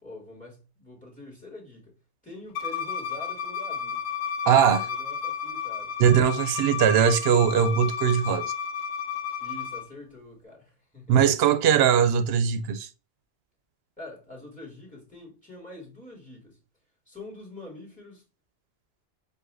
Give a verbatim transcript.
Ó, vou mais, vou pra terceira dica. Tenho pele rosada quando adulto. Ah, Já deu uma facilitada. já deu uma facilitada. Eu acho que é o, é o Boto Cor-de-Rosa. Isso, acertou, cara. Mas qual que eram as outras dicas? Cara, as outras dicas, tem, tinha mais duas dicas. Sou um dos mamíferos